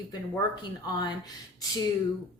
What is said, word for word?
we've been working on to